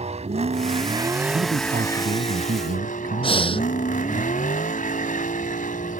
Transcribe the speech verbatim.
Could it be possible that he won't come here?